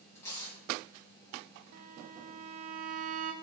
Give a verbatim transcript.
(no speech)